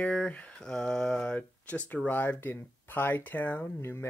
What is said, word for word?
Here, uh, just arrived in Pie Town, New Mexico.